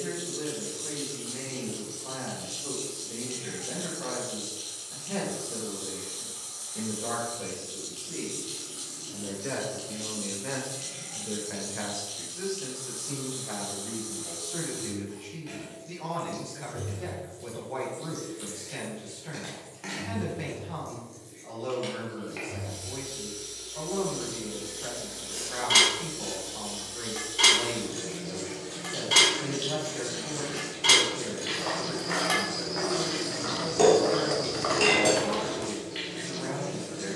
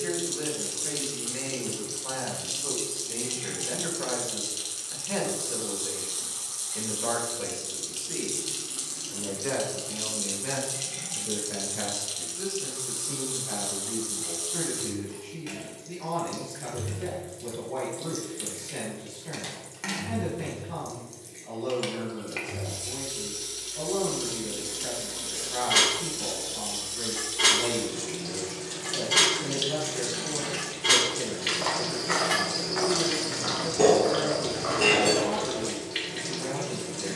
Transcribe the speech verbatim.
Here's to live in the crazy maze of plans, hopes, natures, enterprises ahead of civilization in the dark places that we see, and their death is the only event of their fantastic existence that seems to have a reasonable certitude of achievement. The awnings cover the deck with a white roof from stem to stern, and a faint hum, a low murmur of sad voices, alone reveals the presence of a crowd of people on the great blade of the earth. In the industrial corner,